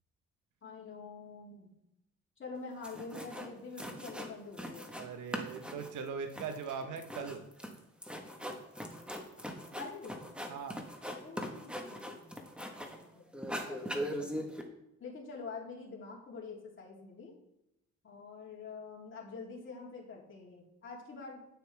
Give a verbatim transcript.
I know. चलो मैं हार गई, मेरा जल्दी में चलो बंद हो गई। अरे तो चलो इसका जवाब है कल। लेकिन चलो आज मेरी दिमाग को बड़ी एक्सरसाइज मिली और अब जल्दी से हम फिर करते हैं ये आज की बार।